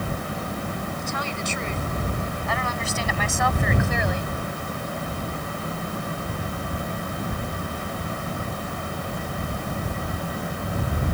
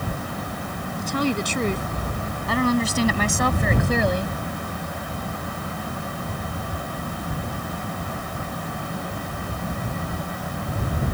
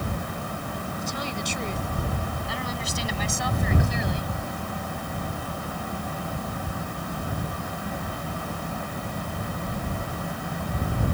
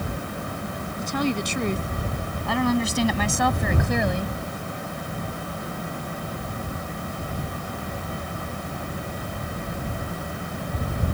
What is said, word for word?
To tell you the truth, I don't understand it myself very clearly.